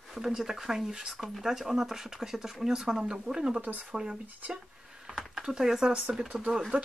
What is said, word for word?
To będzie tak fajnie wszystko widać. Ona troszeczkę się też uniosła nam do góry, no bo to jest folia, widzicie? Tutaj ja zaraz sobie to do, do